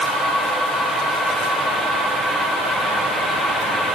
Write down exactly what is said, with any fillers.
(no speech)